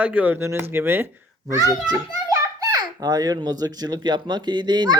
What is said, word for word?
Gördüğünüz gibi mızıkçılık. Hayır, mızıkçılık yapmak iyi değil.